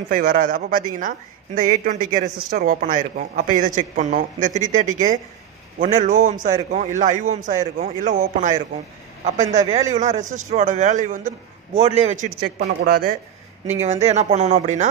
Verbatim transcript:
Five வராது. அப்போ பார்த்தீங்கன்னா இந்த eight twenty K resistor open ஆகிருக்கும். அப்போ இதை செக் பண்ணோம். இந்த த்ரீ தேர்ட்டி கே ஒன்றே லோ ஓம்ஸாக இருக்கும், இல்லை ஐ ஓம்ஸாக இருக்கும், இல்லை ஓப்பன் ஆகிருக்கும். அப்போ இந்த வேல்யூலாம் ரெசிஸ்டரோட வேல்யூ வந்து போர்ட்லேயே வச்சுட்டு செக் பண்ணக்கூடாது. நீங்கள் வந்து என்ன பண்ணணும் அப்படின்னா